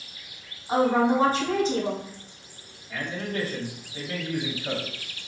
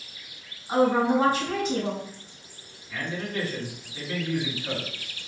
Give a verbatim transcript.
Over on the Watcher Bear table. And in addition, they've been using codes.